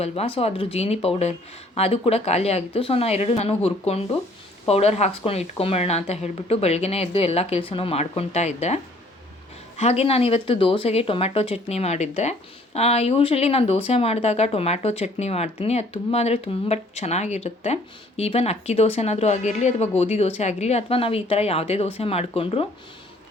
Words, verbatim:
ಅಲ್ವಾ. ಸೊ ಅದ್ರ ಜೀನಿ ಪೌಡರ್ ಅದು ಕೂಡ ಖಾಲಿ ಆಗಿತ್ತು. ಸೊ ನಾ ಎರಡು ನಾನು ಹುರ್ಕೊಂಡು ಪೌಡರ್ ಹಾಕ್ಸ್ಕೊಂಡು ಇಟ್ಕೊಂಬೇಡ ಅಂತ ಹೇಳಿಬಿಟ್ಟು ಬೆಳಗ್ಗೆ ಎದ್ದು ಎಲ್ಲ ಕೆಲಸನೂ ಮಾಡ್ಕೊತಾ ಇದ್ದೆ. ಹಾಗೆ ನಾನಿವತ್ತು ದೋಸೆಗೆ ಟೊಮ್ಯಾಟೊ ಚಟ್ನಿ ಮಾಡಿದ್ದೆ. ಯೂಶ್ವಲಿ ನಾನು ದೋಸೆ ಮಾಡಿದಾಗ ಟೊಮ್ಯಾಟೊ ಚಟ್ನಿ ಮಾಡ್ತೀನಿ, ಅದು ತುಂಬ ಅಂದರೆ ತುಂಬ ಚೆನ್ನಾಗಿರುತ್ತೆ. ಈವನ್ ಅಕ್ಕಿ ದೋಸೆನಾದರೂ ಆಗಿರಲಿ ಅಥವಾ ಗೋಧಿ ದೋಸೆ ಆಗಿರಲಿ ಅಥವಾ ನಾವು ಈ ಥರ ಯಾವುದೇ ದೋಸೆ ಮಾಡಿಕೊಂಡ್ರು